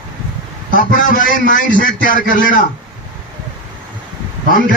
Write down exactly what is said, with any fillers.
अपना भाई mind set तैयार कर लेना। हम